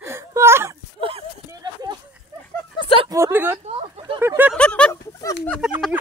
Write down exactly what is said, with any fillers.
Sabul kan.